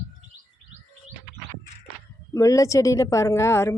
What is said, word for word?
முல்லை செடியில் பாருங்கள் அரும்பு